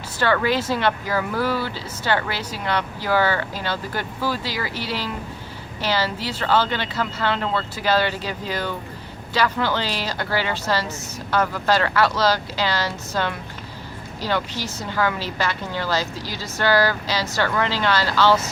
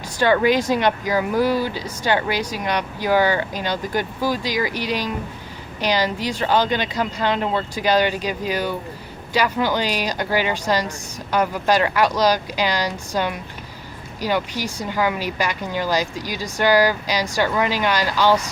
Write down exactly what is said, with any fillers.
Start raising up your mood, start raising up your, you know, the good food that you're eating, and these are all going to compound and work together to give you definitely a greater sense of a better outlook and some, you know, peace and harmony back in your life that you deserve, and start running on all